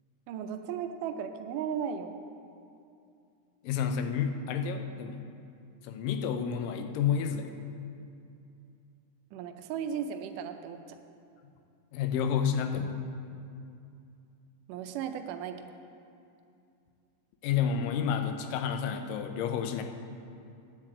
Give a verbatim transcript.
でもどっちも行きたいから決められないよ。え、そのさ、にあれだよ。でも、そのにと追うものは一とも言えずだよ。まあなんかそういう人生もいいかなって思っちゃう。え、両方失っても。まあ失いたくはないけど。え、でももう今どっちか話さないと両方失う。